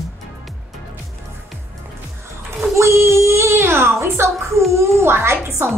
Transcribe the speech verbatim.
Wow, it's so cool. I like it so